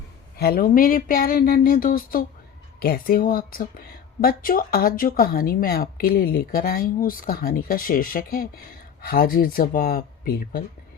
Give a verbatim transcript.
Hello मेरे प्यारे नन्हे दोस्तों, कैसे हो आप सब। बच्चों, आज जो कहानी मैं आपके लिए लेकर आई हूँ उस कहानी का शीर्षक है हाजिर जवाब बीरबल।